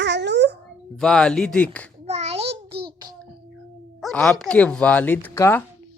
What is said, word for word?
वालिदिक, वालिदिक आपके वालिद का